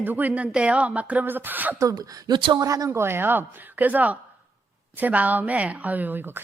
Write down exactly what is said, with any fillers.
누구 있는데요? 막 그러면서 다 또 요청을 하는 거예요. 그래서 제 마음에 아유 이거